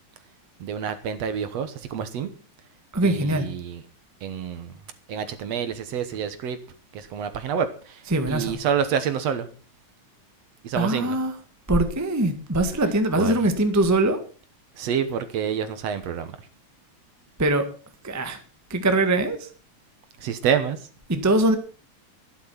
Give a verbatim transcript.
de una venta de videojuegos, así como Steam. Ok, y genial. Y en, en H T M L, C S S, JavaScript, que es como una página web. Sí, buenazo. Y solo lo estoy haciendo solo. Y somos ah, cinco. ¿Por qué? ¿Vas a hacer la tienda? ¿Vas bueno. a hacer un Steam tú solo? Sí, porque ellos no saben programar. Pero, ¿qué carrera es? Sistemas. ¿Y todos son